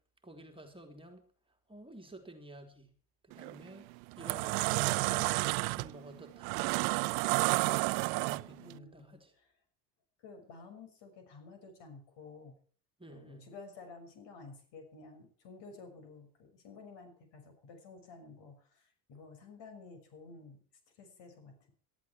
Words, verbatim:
거기를 가서 그냥 어, 있었던 이야기, 그 다음에 이런 뭐 어떻다 하지. 그 마음속에 담아두지 않고 음, 음. 주변 사람 신경 안 쓰게 그냥 종교적으로 그 신부님한테 가서 고백 성사하는 거, 이거 상당히 좋은 스트레스 해소 같은